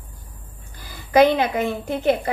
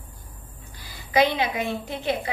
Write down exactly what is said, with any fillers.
कहीं ना कहीं, ठीक है।